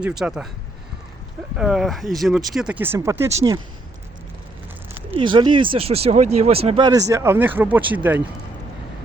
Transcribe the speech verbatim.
Дівчата е, і жіночки такі симпатичні. І жаліються, що сьогодні восьме березня, а в них робочий день.